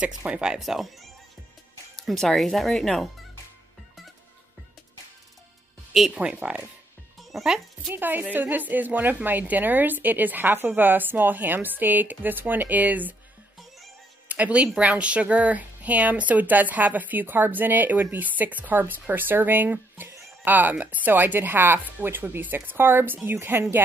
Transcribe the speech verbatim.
six point five, so I'm sorry, is that right? No. eight point five. Okay. Hey guys, so, so this is one of my dinners. It is half of a small ham steak. This one is, I believe, brown sugar ham, so it does have a few carbs in it. It would be six carbs per serving. Um, so I did half, which would be six carbs. You can get